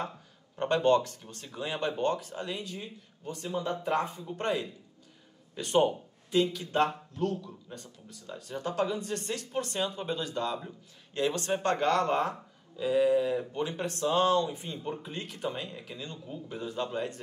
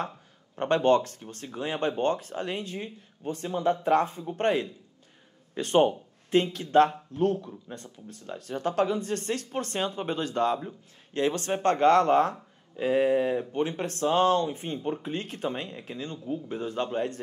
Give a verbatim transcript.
para Buy Box, que você ganha Buy Box, além de você mandar tráfego para ele. Pessoal, tem que dar lucro nessa publicidade. Você já está pagando dezesseis por cento para B dois W, e aí você vai pagar lá é, por impressão, enfim, por clique também, é que nem no Google, B dois W Ads